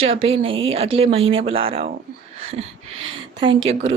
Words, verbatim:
अभी नहीं, अगले महीने बुला रहा हूँ। Thank you Guru.